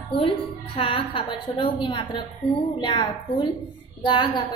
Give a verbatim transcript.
कुल, खा खा पर छोटा हो की मात्रा खू, ला कुल, गा गा